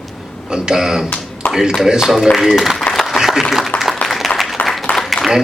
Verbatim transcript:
ಅಂತ ಹೇಳ್ತಾರೆ. ಸೊ ಹಂಗಾಗಿ